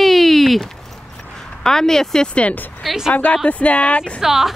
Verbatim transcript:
Hey! I'm the assistant. Gracie I've got saw. the snacks.